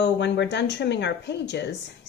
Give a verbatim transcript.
So when we're done trimming our pages,